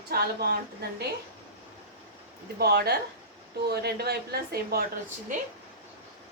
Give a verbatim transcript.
చాలా బాగుంటుందండి. ఇది బార్డర్ టూ రెండు వైపులా సేమ్ బార్డర్ వచ్చింది.